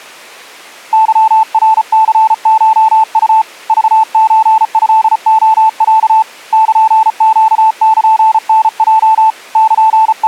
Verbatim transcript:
(no speech)